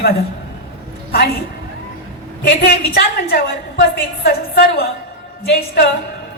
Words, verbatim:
आणि येथे विचार मंचावर उपस्थित सर्व ज्येष्ठ